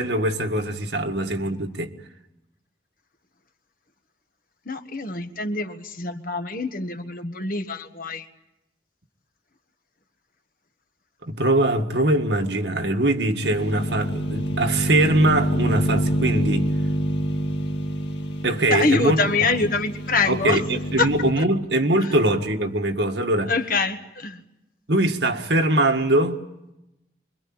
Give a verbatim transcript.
questa cosa si salva secondo te? No, io non intendevo che si salvava, io intendevo che lo bollivano poi. Prova, prova a immaginare, lui dice una fa- afferma una falsa, quindi eh, ok, è molto, Aiutami, aiutami, ti prego. ok, è, è mo- mo- è molto logica come cosa. Allora, Ok. lui sta affermando